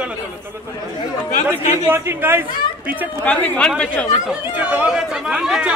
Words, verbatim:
Keep walking, guys. पीछे Kartik one बच्चा पीछे डॉग है सामान